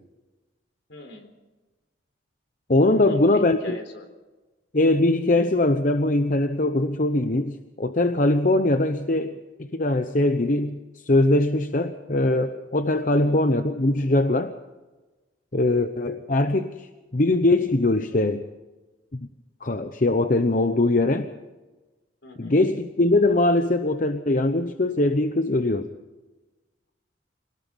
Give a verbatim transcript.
Hımm. Onun da Onun buna bir ben hikâyesi var. Evet, bir hikâyesi varmış. Ben bunu internette okudum. Çok ilginç. Otel California'da işte iki tane sevgili sözleşmişler. Ee, Otel California'da buluşacaklar. Ee, erkek bir gün geç gidiyor işte ka- şey otelin olduğu yere. Hı hı. Geç gittiğinde de maalesef otelde yangın çıkıyor. Sevdiği kız ölüyor.